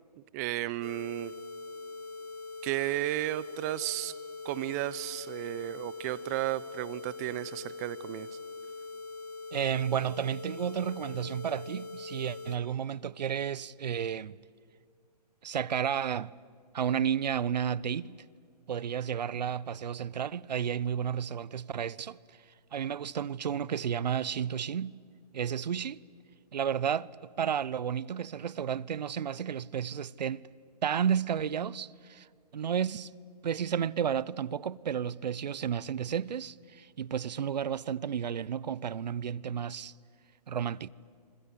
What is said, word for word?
Em, ¿qué otras comidas eh, o qué otra pregunta tienes acerca de comidas? Em, bueno, también tengo otra recomendación para ti. Si en algún momento quieres eh, sacar a, a una niña a una date, podrías llevarla a Paseo Central. Ahí hay muy buenos restaurantes para eso. A mí me gusta mucho uno que se llama Shintoshin. Es de sushi. La verdad, para lo bonito que es el restaurante, no se me hace que los precios estén tan descabellados. No es precisamente barato tampoco, pero los precios se me hacen decentes y pues es un lugar bastante amigable, ¿no? Como para un ambiente más romántico.